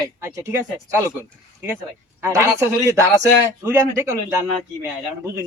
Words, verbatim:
আচ্ছা ঠিক আছে চালু করুন ঠিক আছে ভাই দাঁড় আছে সরি দাঁড় আছে সরি আপনি দেখে লইন দাঁড় না কি মেয়ে আপনি বুঝুন